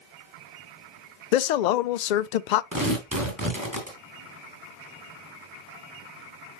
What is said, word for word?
This alone will serve to pop...